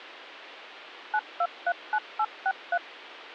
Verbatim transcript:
(no speech)